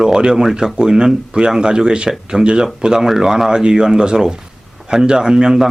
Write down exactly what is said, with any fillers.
어려움을 겪고 있는 부양가족의 경제적 부담을 완화하기 위한 것으로 환자 한 명당